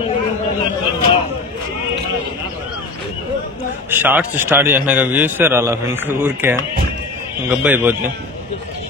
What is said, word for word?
Shorts start చేసినాక views రాలా friends ఊరికే గబ్బు అయిపోతుంది.